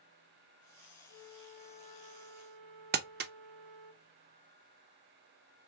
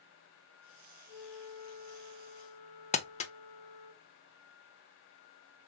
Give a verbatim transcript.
(no speech)